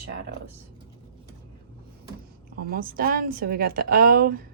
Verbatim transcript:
shadows. Almost done. So we got the O,